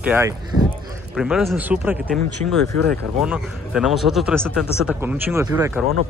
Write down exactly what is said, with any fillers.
que hay. Primero es el Supra, que tiene un chingo de fibra de carbono. Tenemos otro trescientos setenta Z con un chingo de fibra de carbono.